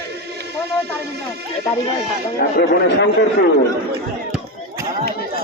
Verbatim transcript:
তারপরে শঙ্করপুর